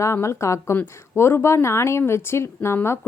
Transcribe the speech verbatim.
காக்கும். ஒரு ரூபாய் நாணயம் வச்சு நம்ம